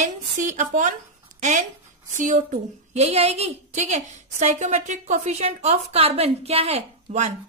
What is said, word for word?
N C upon N C O two, यही आएगी। ठीक है, स्टाइकियोमेट्रिक कोफिशिएंट ऑफ कार्बन क्या है, वन।